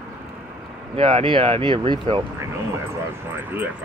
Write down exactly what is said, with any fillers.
Yeah, I need, I need a refill. I know, that's why I was trying to do that.